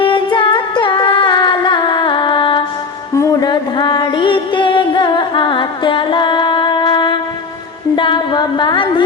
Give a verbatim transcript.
जात्याला मुड धाडी ते ग आत्याला डाव बांधी